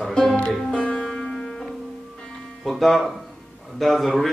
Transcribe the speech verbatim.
खुदा दा जरूरी